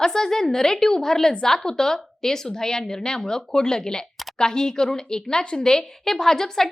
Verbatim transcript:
असं जे नरेटिव्ह उभारलं जात होतं ते सुद्धा या निर्णयामुळे खोडलं गेलंय. काहीही करून एकनाथ शिंदे हे भाजपसाठी